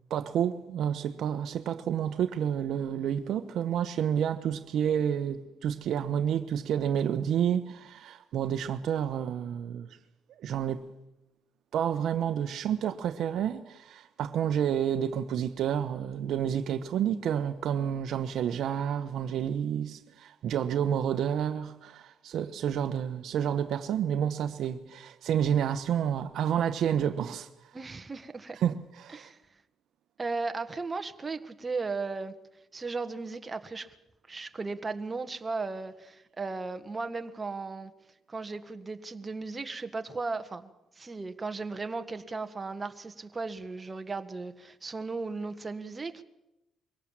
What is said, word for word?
Pas trop, euh, c'est pas, c'est pas trop mon truc le, le- le hip-hop. Moi, j'aime bien tout ce qui est, tout ce qui est harmonique, tout ce qui a des mélodies. Bon, des chanteurs, euh, j'en ai pas vraiment de chanteurs préférés. Par contre, j'ai des compositeurs euh, de musique électronique euh, comme Jean-Michel Jarre, Vangelis, Giorgio Moroder, ce, ce genre de, ce genre de personnes. Mais bon, ça, c'est, c'est une génération euh, avant la tienne, je pense. Ouais. Euh, après, moi, je peux écouter euh, ce genre de musique. Après, je, je connais pas de nom, tu vois. euh, euh, moi, même quand, quand j'écoute des titres de musique, je fais pas trop. Enfin, si, quand j'aime vraiment quelqu'un, enfin, un artiste ou quoi, je, je regarde euh, son nom ou le nom de sa musique.